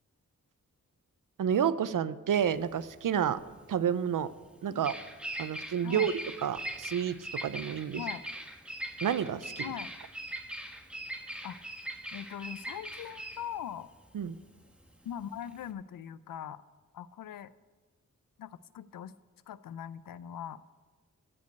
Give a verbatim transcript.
あの、洋子さんって、なんか好きな食べ物、なんか、あの、普通に料はい。理とか、スイーツとかでもいいんですけど、はい。何が好きですか？はい。あ、えっと、でも最近の、うん。まあ、マイブームというか、あ、これ、なんか作って美味しかったな、みたいのは、